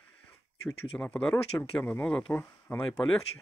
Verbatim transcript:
Чуть-чуть она подороже, чем Кенда, но зато она и полегче.